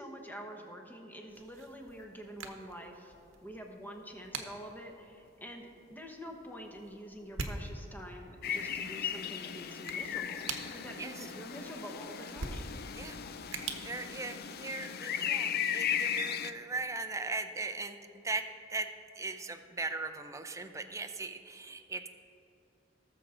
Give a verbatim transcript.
so much hours working. It is literally, we are given one life. We have one chance at all of it. And there's no point in using your precious time just to do something that makes you miserable. Because that means that you're miserable all the time. Yeah. You're, you're, you're, yeah. You're right on that. And that, that is a matter of emotion. But yes, it, it